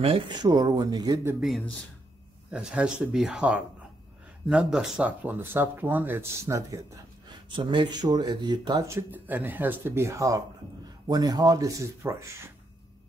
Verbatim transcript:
Make sure when you get the beans, it has to be hard, not the soft one. The soft one, it's not good. So make sure that you touch it and it has to be hard. When it's hard, this is fresh.